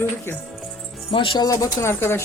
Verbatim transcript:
Ya. Maşallah bakın arkadaşlar.